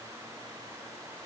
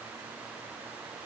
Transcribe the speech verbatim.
(no speech)